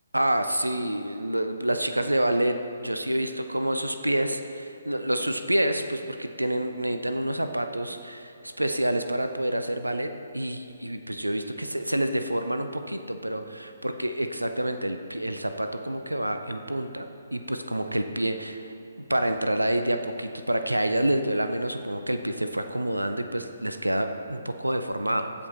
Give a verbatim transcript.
Ah, sí, lo- las chicas de ballet, yo sí he visto como sus pies, lo- los sus pies, pues porque tienen, necesitan unos zapatos especiales para poder hacer ballet y, y, pues yo he visto que se, se les deforman un poquito, pero porque exactamente el, pi- el zapato como que va en punta y pues como que el pie para entrar ahí de a poquitos, para que a ellas les duela menos, como que el pie se fue acomodando y pues les queda un poco deformado.